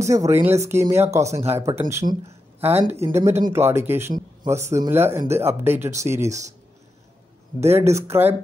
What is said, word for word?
of renal ischemia causing hypertension and intermittent claudication was similar in the updated series. They describe